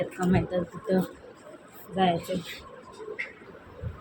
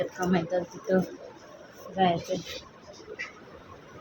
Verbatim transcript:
काम आहे तर तिथं जायचं.